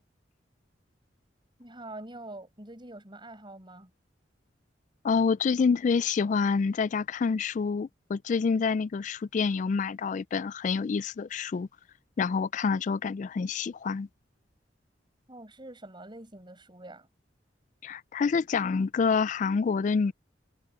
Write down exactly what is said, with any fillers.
你好，你有你最近有什么爱好吗？呃，我最近特别喜欢在家看书。我最近在那个书店有买到一本很有意思的书，然后我看了之后感觉很喜欢。哦，是什么类型的书呀？它是讲一个韩国的女。